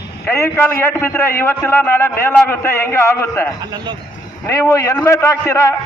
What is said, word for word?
ಕೈ ಕಾಲು ಏಟ್ ಬಿದ್ರೆ ಇವತ್ತಿಲ್ಲ ನಾಳೆ ಮೇಲಾಗುತ್ತೆ, ಹೆಂಗೆ ಆಗುತ್ತೆ. ನೀವು ಹೆಲ್ಮೆಟ್ ಹಾಕ್ತೀರಾ,